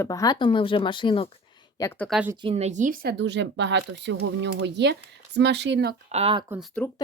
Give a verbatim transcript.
багато. Ми вже машинок, як то кажуть, він наївся, дуже багато всього в нього є з машинок, а конструктор